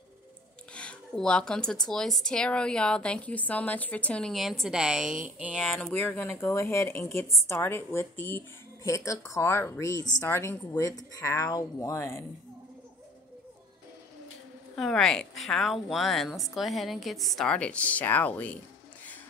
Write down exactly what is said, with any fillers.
Welcome to Toys Tarot, y'all. Thank you so much for tuning in today. And we're going to go ahead and get started with the pick a card read, starting with pile one. All right, pile one. Let's go ahead and get started, shall we?